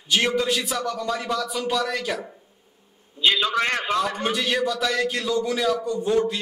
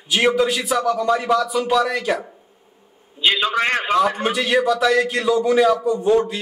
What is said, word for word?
जी अब्दुल रशीद साहब, आप हमारी बात सुन पा रहे हैं क्या? जी सुन रहे हैं। आप मुझे ये बताइए कि लोगों ने आपको वोट दिया